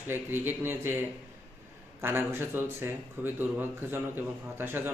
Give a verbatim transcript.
আসলে ক্রিকেট নিয়ে যে কানাঘুষা চলছে খুবই দুর্ভাগ্যজনক এবং হতাশাজনক।